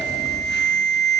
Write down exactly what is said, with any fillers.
(no speech)